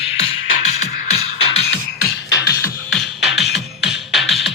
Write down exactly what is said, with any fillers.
(no speech)